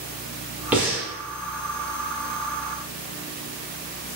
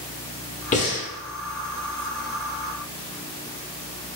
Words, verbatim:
(no speech)